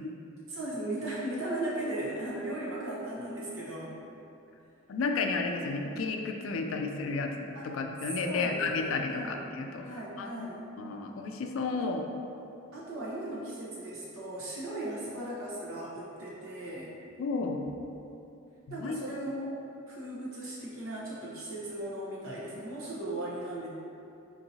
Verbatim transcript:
そうですね、見た見た目だけで、あの、料理は簡単なんですけど。中にあれですよね、ひき肉詰めたりするやつあ、とかですよね。で、揚げたりとかっていうと。はいあ、はい。あー、美味しそう。あとは今の季節ですと、白いアスパラガスが売ってて、おー、なんかはい。それも風物詩的なちょっと季節ものみたいですね。もうすぐ終わりなんで。